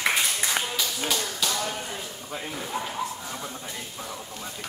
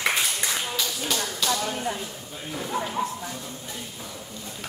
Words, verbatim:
Naka-ing. Naka-ing. Naka-ing para automatic.